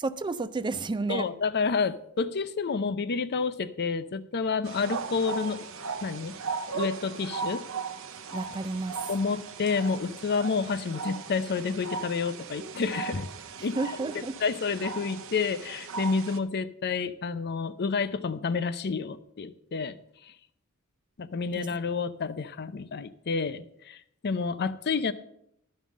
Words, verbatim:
そっちもそっちですよね。そう、だから、どっちにしてももうビビり倒してて、絶対はあのアルコールの、何ウェットティッシュわかります。を持って、もう器もお箸も絶対それで拭いて食べようとか言って、絶対それで拭いて、で、水も絶対、あの、うがいとかもダメらしいよって言って、なんかミネラルウォーターで歯磨いて、でも暑いじゃ